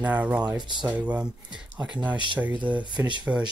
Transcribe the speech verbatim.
now arrived, so um, I can now show you the finished version.